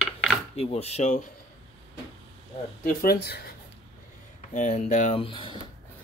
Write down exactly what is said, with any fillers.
it will show a difference. And um,